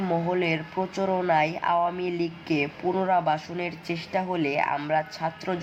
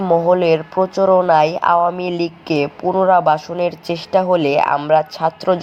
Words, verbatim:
মহলের প্রচারণায় আওয়ামী লীগকে পুনর্বাসনের চেষ্টা হলে আমরা ছাত্র